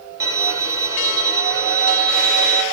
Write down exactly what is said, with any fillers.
(no speech)